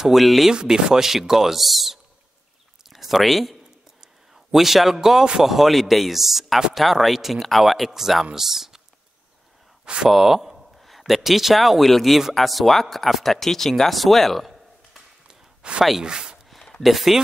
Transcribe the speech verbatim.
will leave before she goes. three. We shall go for holidays after writing our exams. four. The teacher will give us work after teaching us well. five. The thief